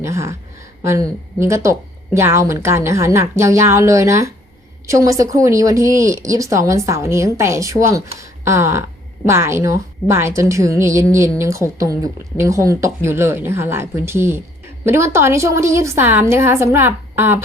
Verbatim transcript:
นะคะมันนี่ก็ตกยาวเหมือนกันนะคะหนักยาวๆเลยนะช่วงเมื่อสักครู่นี้วันที่ยี่สิบสองวันเสาร์นี้ตั้งแต่ช่วงอ่าบ่ายเนาะบ่ายจนถึงเนี่ยเย็นๆยังคงตกอยู่ยังคงตกอยู่เลยนะคะหลายพื้นที่มาดูกันต่อในช่วงวันที่ยี่สิบสามนะคะสำหรับอ่า